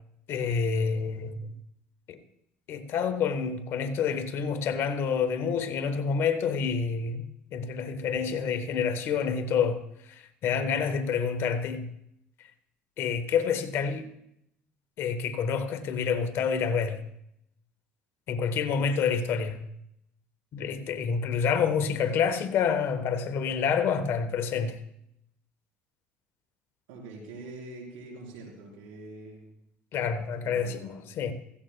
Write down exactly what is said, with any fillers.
eh, he estado con, con esto de que estuvimos charlando de música en otros momentos y entre las diferencias de generaciones y todo, me dan ganas de preguntarte, eh, ¿qué recital eh, que conozcas te hubiera gustado ir a ver en cualquier momento de la historia? Este, incluyamos música clásica para hacerlo bien largo hasta el presente. Ok, ¿qué, qué concierto? ¿Qué, Claro, acá le decimos, sí.